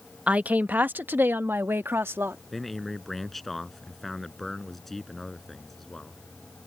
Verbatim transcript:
I came past it today on my way across lot. Then Amory branched off and found that Byrne was deep in other things as well.